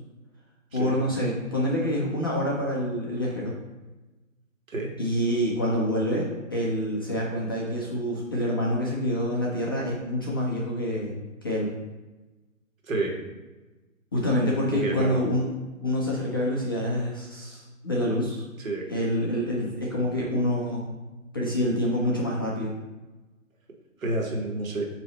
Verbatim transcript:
Por, no Sí, sé, ponerle que es una hora para el, el viajero. sí. Y cuando vuelve, él se da cuenta de que sus, el hermano que se quedó en la Tierra es mucho más viejo que, que él. Sí, Justamente porque porque cuando no, un- uno se acerca a velocidades de la luz, sí, el- el- el- es como que uno percibe el tiempo mucho más rápido. pero así, no sé.